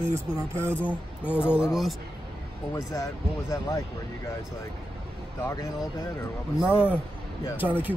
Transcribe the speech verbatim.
We just put our pads on. That was oh, all wow. it was. What was that? What was that like? Were you guys like dogging it a little bit, or what was? Nah. Yeah. Trying to keep.